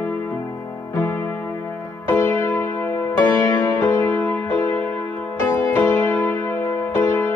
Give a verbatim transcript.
(no speech)